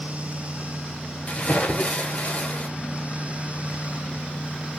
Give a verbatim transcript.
(no speech)